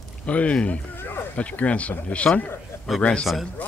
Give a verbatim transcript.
Hey, that's your grandson. Your son or grandson? grandson?